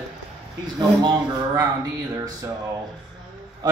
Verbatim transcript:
He's no longer around either, so